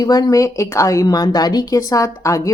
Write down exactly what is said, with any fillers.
जीवन में एक ईमानदारी के साथ आगे